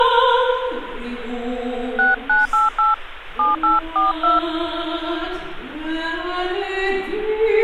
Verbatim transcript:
(no speech)